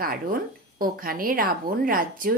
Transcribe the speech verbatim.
কারণ ওখানে রাবণ রাজ্য